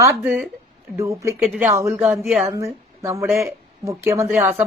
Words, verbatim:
അത് ഡ്യൂപ്ലിക്കേറ്റ് രാഹുൽ ഗാന്ധിയാന്ന് നമ്മുടെ മുഖ്യമന്ത്രി ആസം